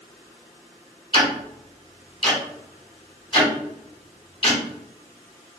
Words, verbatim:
(no speech)